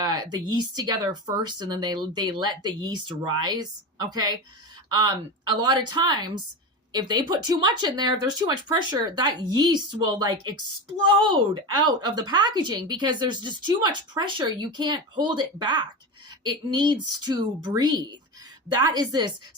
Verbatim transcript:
uh, the yeast together first, and then they they let the yeast rise. Okay, um, a lot of times, if they put too much in there, if there's too much pressure, that yeast will like explode out of the packaging because there's just too much pressure. You can't hold it back. It needs to breathe. That is this